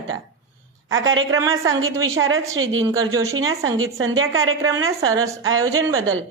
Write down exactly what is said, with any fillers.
હતા। આ કાર્યક્રમમાં સંગીત વિશારદ શ્રી દિનકર જોશીના સંગીત સંધ્યા કાર્યક્રમના સરસ આયોજન બદલ